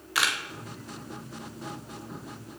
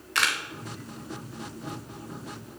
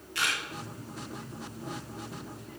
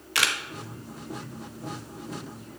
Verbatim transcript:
(no speech)